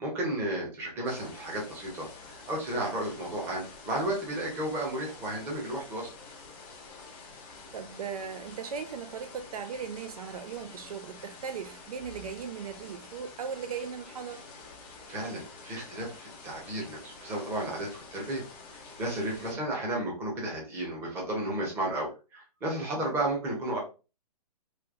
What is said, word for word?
ممكن آه، تشاركيه مثلًا في حاجات بسيطة أو تسأليه عن رأيه في موضوع عام، مع الوقت بيلاقي الجو بقى مريح وهيندمج لوحده أصلًا. طب آه، أنت شايف إن طريقة تعبير الناس عن رأيهم في الشغل بتختلف بين اللي جايين من الريف و أو اللي جايين من الحضر؟ فعلًا في اختلاف في التعبير نفسه بسبب طبعًا العادات والتربية. ناس الريف مثلًا أحيانًا بيكونوا كده هاديين وبيفضّلوا إن هم يسمعوا الأول، ناس الحضر بقى ممكن يكونوا